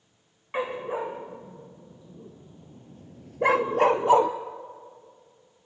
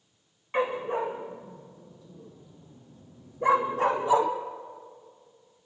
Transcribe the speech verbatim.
(no speech)